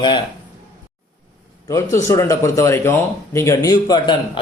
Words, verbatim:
twelfth ஸ்டூடெண்ட்டை பொறுத்த வரைக்கும் நீங்கள் நியூ பேட்டர்ன்